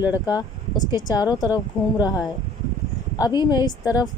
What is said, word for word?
लड़का उसके चारों तरफ घूम रहा है। अभी मैं इस तरफ